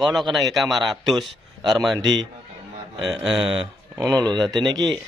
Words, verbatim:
Kono kena kamar ratus Armandi. Heeh. Ngono lho, dadi niki